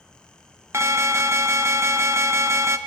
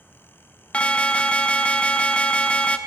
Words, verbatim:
(no speech)